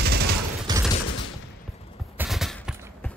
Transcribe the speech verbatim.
(no speech)